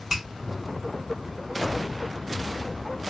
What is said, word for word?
(no speech)